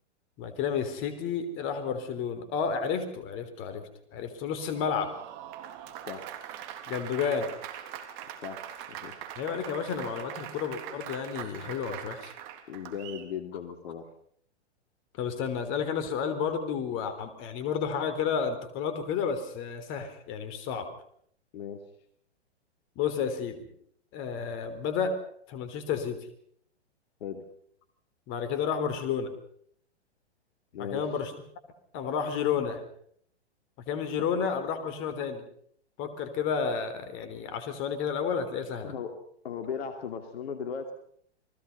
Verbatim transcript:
بعد كده من السيتي راح برشلونة. اه عرفته عرفته عرفته عرفته نص الملعب. صح جندوجان. صح. ايوه عليك يا باشا، انا معلومات الكورة برضه يعني حلوة مش وحشة. جامد جدا بصراحة. طب استنى اسألك انا سؤال برضه، عم- يعني برضه حاجة كده انتقالات وكده، بس آه، سهل يعني مش صعب. ماشي. بص يا سيدي، آه بدأ في مانشستر سيتي، حلو. بعد كده راح برشلونة، بعد كده من ماشي. برشلونة قام راح جيرونا، بعد كده من جيرونا قام راح برشلونة تاني. فكر كده، يعني عشر ثواني كده الأول هتلاقيها سهلة. هو هو بيلعب في برشلونة دلوقتي؟